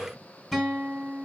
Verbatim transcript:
(no speech)